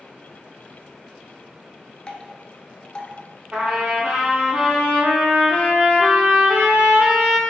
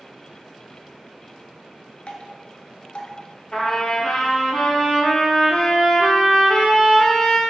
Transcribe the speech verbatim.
(no speech)